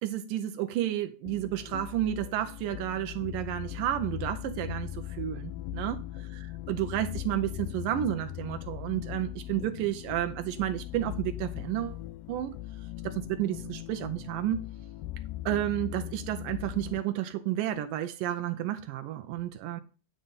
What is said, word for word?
ist es dieses: „Okay, diese Bestrafung, ne, das darfst du ja grade schon wieder gar nicht haben. Du darfst das ja gar nicht so fühlen, ne? Du reißt dich mal 'n bisschen zusammen“, so nach dem Motto. Und, ähm, ich bin wirklich ähm, also, ich meine, ich bin aufm Weg der Veränderung. Ich glaube, sonst würden wir dieses Gespräch auch nicht haben, ähm, dass ich das einfach nicht mehr runterschlucken werde, weil ich's jahrelang gemacht habe. Und, äh